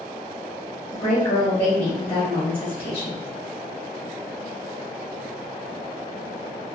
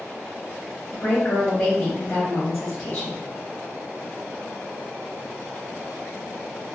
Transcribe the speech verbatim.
A bright girl or baby without a moment's hesitation.